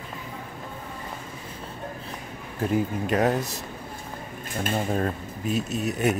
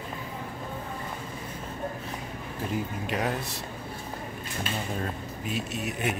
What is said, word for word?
Good evening, guys. Another B E A